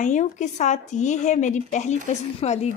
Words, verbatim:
भाइयों के साथ ये है मेरी पहली पसंद वाली